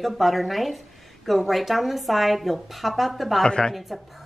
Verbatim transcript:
a butter knife, go right down the side, you'll pop out the bottom, okay. and it's a